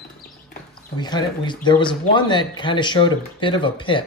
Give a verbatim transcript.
And we kind of, we, there was one that kind of showed a bit of a pit.